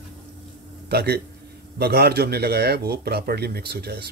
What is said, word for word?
ताकि बघार जो हमने लगाया है वो प्रॉपर्ली मिक्स हो जाए।